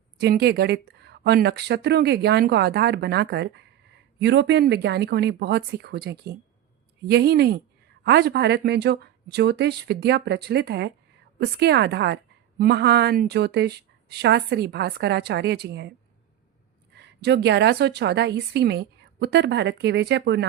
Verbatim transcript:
जिनके गणित और नक्षत्रों के ज्ञान को आधार बनाकर यूरोपियन वैज्ञानिकों ने बहुत सी खोजें की। यही नहीं, आज भारत में जो ज्योतिष विद्या प्रचलित है उसके आधार महान ज्योतिष शास्त्री भास्कराचार्य जी हैं, जो ग्यारह सौ चौदह ईस्वी में उत्तर भारत के विजयपुर